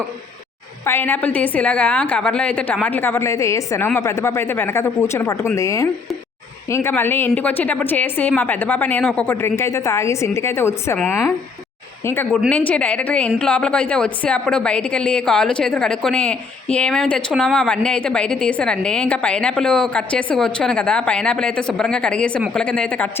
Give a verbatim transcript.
Pineapple తీసి ఇలాగా కవర్లో అయితే టమాటాల కవర్లో అయితే వేస్తాను. మా పెద్ద పాప అయితే వెనకాల కూర్చొని పట్టుకుంది. ఇంకా మళ్ళీ ఇంటికి వచ్చేటప్పుడు చేసి మా పెద్ద పాప నేను ఒక్కొక్క డ్రింక్ అయితే తాగేసి ఇంటికైతే వచ్చాము. ఇంకా గుడి నుంచి డైరెక్ట్గా ఇంటి లోపలికి అయితే వచ్చి అప్పుడు బయటికి వెళ్ళి కాళ్ళు చేతులు కడుక్కొని ఏమేమి తెచ్చుకున్నామో అవన్నీ అయితే బయట తీసానండి. ఇంకా పైనాపిల్ కట్ చేసి వచ్చాను కదా, పైనాపిల్ అయితే శుభ్రంగా కడిగేసి ముక్కల కింద అయితే కట్